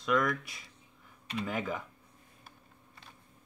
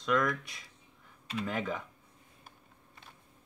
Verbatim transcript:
Search Mega.